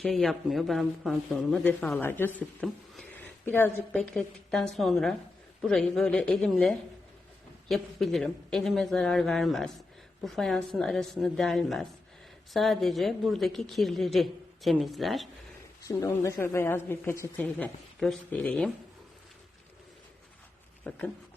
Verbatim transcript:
şey yapmıyor. Ben bu pantolonuma defalarca sıktım. Birazcık beklettikten sonra burayı böyle elimle yapabilirim. Elime zarar vermez. Bu fayansın arasını delmez. Sadece buradaki kirleri temizler. Şimdi onu da şöyle beyaz bir peçeteyle göstereyim. Bakın